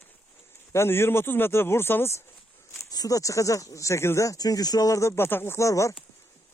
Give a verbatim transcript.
Yani yirmi otuz metre vursanız su da çıkacak şekilde. Çünkü şuralarda bataklıklar var.